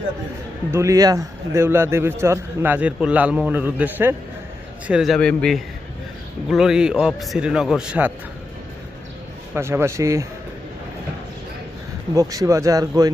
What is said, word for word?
দুলিয়া দেউলা দেবীর চর নাজিরপুর লালমোহনের উদ্দেশ্যে ছেড়ে যাবে এমভি গ্লোরি অফ শ্রীনগর সাত। পাশাপাশি বক্সিবাজার,